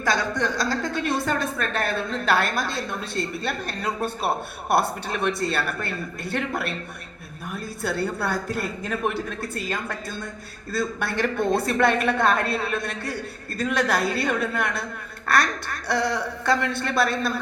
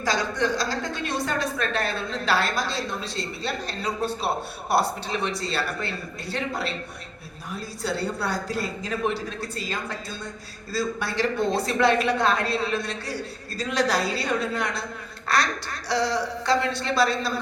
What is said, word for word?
തകർത്ത് അങ്ങനത്തെ ഒക്കെ ന്യൂസ് അവിടെ സ്പ്രെഡ് ആയതുകൊണ്ട് ദയമകൾ എന്നോട് ചെയ്യിപ്പിക്കില്ല. അപ്പം എന്നോട് ഹോസ്പിറ്റലിൽ പോയി ചെയ്യാൻ. അപ്പം എല്ലാവരും പറയും എന്നാലും ഈ ചെറിയ പ്രായത്തിൽ എങ്ങനെ പോയിട്ട് നിനക്ക് ചെയ്യാൻ പറ്റുന്നു, ഇത് ഭയങ്കര പോസിബിൾ ആയിട്ടുള്ള കാര്യമല്ലല്ലോ, നിനക്ക് ഇതിനുള്ള ധൈര്യം എവിടെ നിന്നാണ്? ആൻഡ് കമ്മ്യൂണിസ്റ്റിൽ പറയും നമുക്ക്